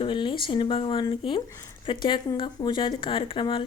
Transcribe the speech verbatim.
వెళ్ళి శని భగవానునికి ప్రత్యేకంగా పూజాది కార్యక్రమాలు